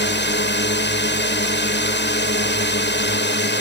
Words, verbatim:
(no speech)